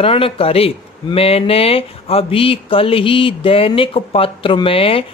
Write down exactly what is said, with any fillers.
करे। मैंने अभी कल ही दैनिक पत्र में